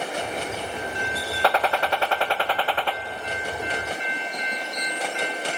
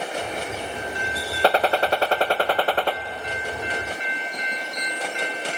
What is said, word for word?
(no speech)